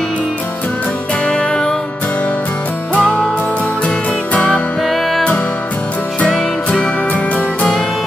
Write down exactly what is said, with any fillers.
(no speech)